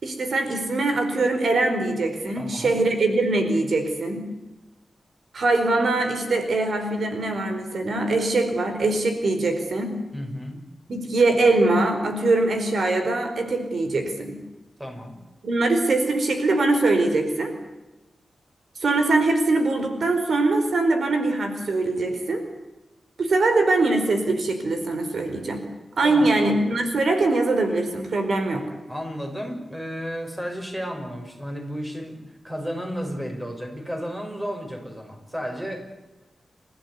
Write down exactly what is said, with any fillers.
İşte sen isme atıyorum Eren diyeceksin. Tamam. Şehre Edirne diyeceksin. Hayvana işte E harfiyle ne var mesela? Eşek var. Eşek diyeceksin. Hı hı. Bitkiye elma, atıyorum eşyaya da etek diyeceksin. Tamam. Bunları sesli bir şekilde bana söyleyeceksin. Sonra sen hepsini bulduktan sonra sen de bana bir harf söyleyeceksin. Bu sefer de ben yine sesli bir şekilde sana söyleyeceğim. Aynı yani bunları söylerken yazabilirsin. Problem yok. Anladım. Ee, sadece şey anlamamıştım. Hani bu işin kazananı nasıl belli olacak? Bir kazananımız olmayacak o zaman. Sadece